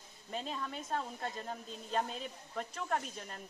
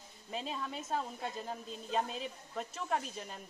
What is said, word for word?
मैंने हमेशा उनका जन्मदिन या मेरे बच्चों का भी जन्मदिन